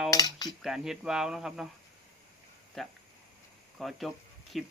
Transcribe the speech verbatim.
เอาคลิปการเฮ็ดวาล์วนะครับเนาะจะขอจบคลิป